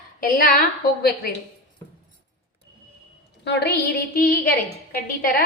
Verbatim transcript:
ಎಲ್ಲ ಹೋಗ್ಬೇಕ್ರಿ ಇದು ನೋಡ್ರಿ ಈ ರೀತಿ ಈಗ ರೀ ಕಡ್ಡಿ ತರ